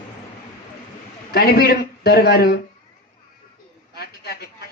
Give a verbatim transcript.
కనిపీడం దొర గారు